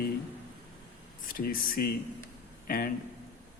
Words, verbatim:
B, three C and